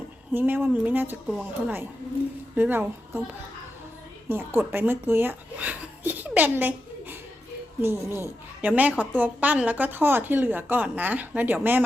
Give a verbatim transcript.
นี่แม่ว่ามันไม่น่าจะกลวงเท่าไหร่หรือเราต้องเนี่ยกดไปเมื่อกี้อะแบนเลยนี่นี่เดี๋ยวแม่ขอตัวปั้นแล้วก็ทอดที่เหลือก่อนนะแล้วเดี๋ยวแม่